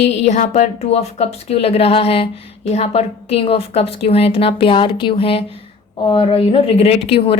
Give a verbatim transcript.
यहाँ पर two of cups क्यों लग रहा है, यहाँ पर किंग ऑफ कप्स क्यों है, इतना प्यार क्यों है, और यू नो रिग्रेट क्यों हो